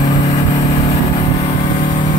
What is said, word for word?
(no speech)